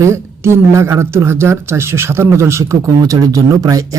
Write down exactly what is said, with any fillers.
তিন লাখ আটাত্তর হাজার চারশো সাতান্ন জন শিক্ষক কর্মচারীর জন্য প্রায়